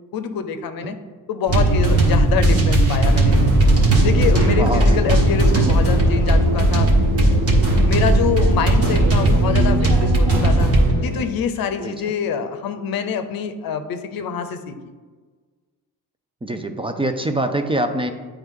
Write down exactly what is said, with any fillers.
खुद को देखा मैंने, तो बहुत ही ज़्यादा डिफरेंस पाया मैंने। देखिए, मेरे हाँ, फिज़िकल अपीयरेंस में बहुत ज़्यादा चेंज आ चुका था। मेरा जो माइंडसेट था वो बहुत ज़्यादा रिफ्रेश हो चुका था। जी, तो ये सारी चीज़ें अ, हम मैंने अपनी अ, बेसिकली वहाँ से सीखी। जी, जी, बहुत ही अच्छी बात है कि आपने